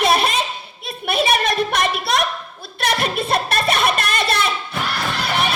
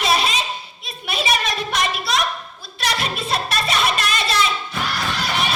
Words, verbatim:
है इस महिला विरोधी पार्टी को उत्तराखंड की सत्ता से हटाया जाए।